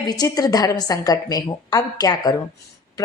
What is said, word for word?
विचित्र धर्म संकट में हूँ, अब क्या करूँ।